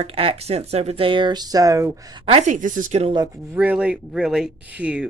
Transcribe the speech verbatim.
accents over there. So I think this is going to look really, really cute.